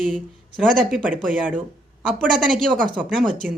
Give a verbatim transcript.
స్పృహ తప్పి పడిపోయాడు. అప్పుడు అతనికి ఒక స్వప్నం వచ్చింది.